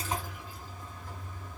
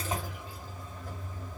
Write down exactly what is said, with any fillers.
(no speech)